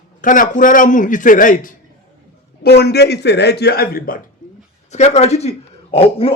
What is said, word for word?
kana kurara munhu it's a right. Bonde it's a right ya everybody. Sika kachiti